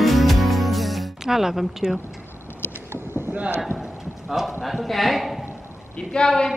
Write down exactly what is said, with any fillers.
I love him too. Good. Oh, that's okay. Keep going.